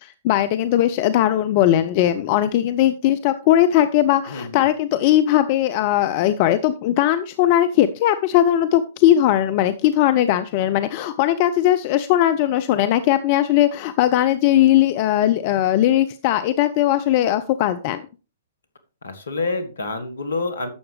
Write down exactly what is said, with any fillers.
বাহ! এটা কিন্তু বেশ দারুণ বললেন যে, অনেকেই কিন্তু এই জিনিসটা করে থাকে বা হুম, হুম। তারা কিন্তু এইভাবে আ ই করে। তো গান শোনার ক্ষেত্রে আপনি সাধারণত কি ধরনের মানে কি ধরনের গান শোনেন? মানে অনেকে আছে যে স শোনার জন্য শোনে নাকি আপনি আসলে আ গানের যে রিলি আ লি আ লিরিক্সটা এটাতেও আসলে আ ফোকাস দেন? আসলে গানগুলো আম